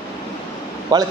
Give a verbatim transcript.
వాళ్ళకి